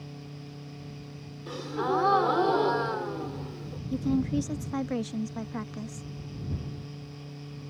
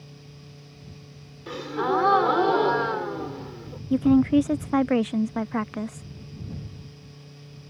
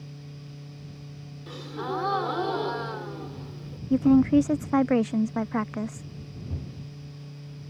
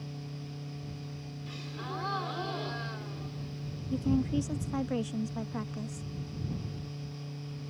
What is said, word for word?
You can increase its vibrations by practice.